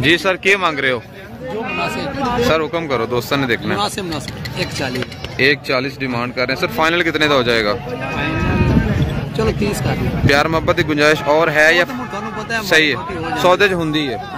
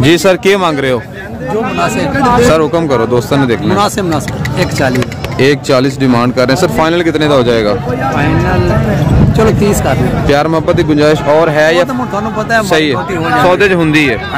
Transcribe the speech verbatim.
जी sir, क्या मांग रहे हो? जो मुनासिब सर, हुक्म करो, दोस्तों ने देखना। मुनासिब मुनासिब एक चालीस एक चालीस डिमांड कर रहे हैं सर। फाइनल कितने का हो जाएगा? फाइनल चलो तीस का। प्यार मोहब्बत की गुंजाइश और है या पता है सही है? सौदे ज हुंदी है।